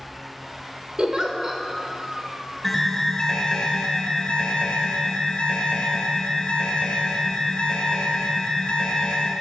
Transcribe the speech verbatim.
(no speech)